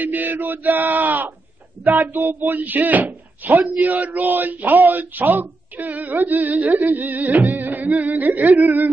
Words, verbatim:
이미로다 나도 본신 선녀로서 적견이